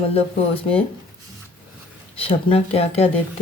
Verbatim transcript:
मतलब उसमें सपना क्या क्या देखते